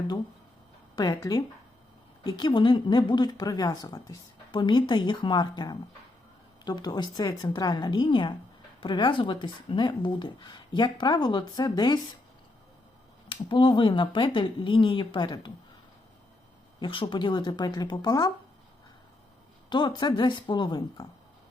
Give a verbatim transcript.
петлі, які вони не будуть пров'язуватись. Помітьте їх маркерами. Тобто ось ця центральна лінія пров'язуватись не буде. Як правило, це десь половина петель лінії переду. Якщо поділити петлі пополам, то це десь половинка.